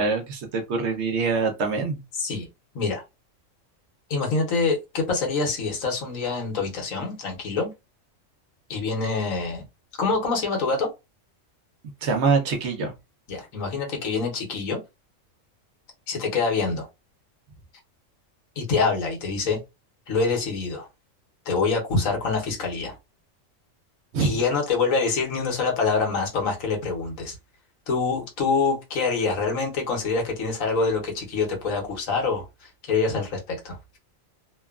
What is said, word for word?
Algo que se te ocurriría también. Sí, mira, imagínate qué pasaría si estás un día en tu habitación, tranquilo, y viene... ¿Cómo, cómo se llama tu gato? Se llama Chiquillo. Ya, imagínate que viene Chiquillo y se te queda viendo y te habla y te dice, lo he decidido, te voy a acusar con la fiscalía. Y ya no te vuelve a decir ni una sola palabra más, por más que le preguntes. ¿Tú, tú qué harías? ¿Realmente consideras que tienes algo de lo que Chiquillo te puede acusar o qué harías al respecto?